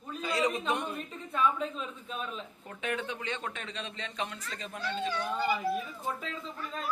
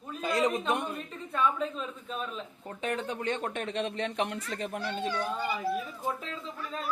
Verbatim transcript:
கையில குத்தம் நம்ம வீட்டுக்கு சாப்பிடக்கு வருது கவர்ல. கொட்டை எடுத்த புளியா கொட்டை எடுக்காத புளியான்னு கமெண்ட்ஸ்ல கேட்பானே என்ன சொல்லுவா? இது கொட்டை எடுத்த புளி தான்.